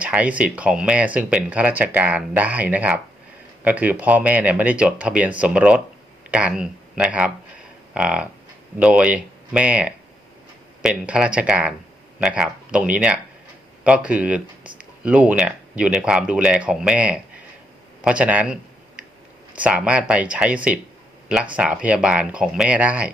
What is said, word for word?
ใช้สิทธิ์ของแม่ซึ่งเป็นข้าราชการได้นะครับก็คือพ่อแม่เนี่ยไม่ได้จดทะเบียนสมรสกันนะครับโดยแม่เป็นข้าราชการนะครับตรงนี้เนี่ยก็คือลูกเนี่ยอยู่ในความดูแลของแม่เพราะฉะนั้นสามารถไปใช้สิทธิ์รักษาพยาบาลของแม่ได้